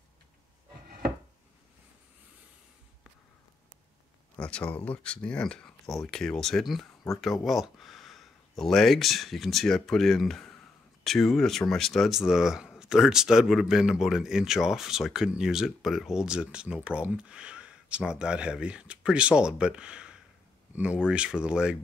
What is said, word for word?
That's how it looks in the end. With all the cables hidden, worked out well. The legs, you can see I put in two. That's where my studs, the third stud would have been about an inch off, so I couldn't use it, but it holds it no problem. It's not that heavy. It's pretty solid, but no worries for the leg